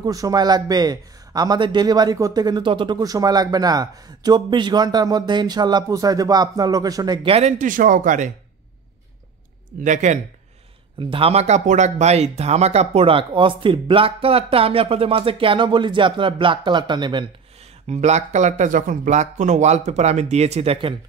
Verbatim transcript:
সময় লাগবে, আমাদের ডেলিভারি করতে কিন্তু ততটুকু সময় লাগবে না। চব্বিশ ঘন্টার মধ্যে ইনশাল্লাহ পৌঁছায় দেবো আপনার লোকেশনে গ্যারেন্টি সহকারে। দেখেন ধামাকা প্রোডাক্ট ভাই, ধামাকা প্রোডাক্ট অস্থির। ব্ল্যাক কালারটা আমি আপনাদের মাঝে কেন বলি যে আপনারা ব্ল্যাক কালারটা নেবেন, ব্ল্যাক কালারটা যখন ব্ল্যাক কোনো ওয়ালপেপার আমি দিয়েছি দেখেন